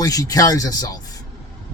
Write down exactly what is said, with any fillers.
way she carries herself.